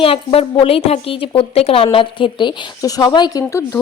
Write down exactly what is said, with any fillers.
একবার বলেই থাকি যে প্রত্যেক রান্নার ক্ষেত্রে তো সবাই কিন্তু